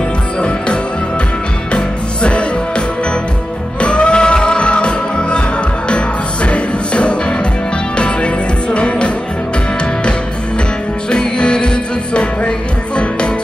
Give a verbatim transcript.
So painful.